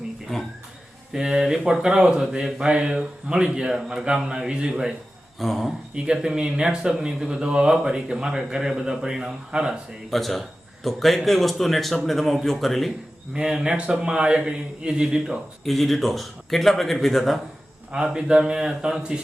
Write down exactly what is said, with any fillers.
તે રિપોર્ટ કરાવો તો એક ભાઈ મળી ગયા મારા ગામના વિજયભાઈ. ઈ કે તમે નેટસપ ની દવા વાપરી કે મારા ઘરે બધા પરિણામ સારા છે. અચ્છા, તો કઈ કઈ વસ્તુ નેટસપ ને તમે ઉપયોગ કરેલી? મેં નેટસપ માં એક ઇઝી ડિટોક્સ. ઇઝી ડિટોક્સ કેટલા પેકેટ પીધા હતા? આ પીધા મેં ત્રણ થી